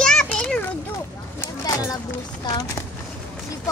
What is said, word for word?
Apri, non lo do. È bella la busta.